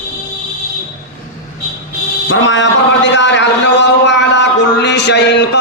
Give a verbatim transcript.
फरमाया परवरदिगार आलम व हुवा अला कुल्ली शैइन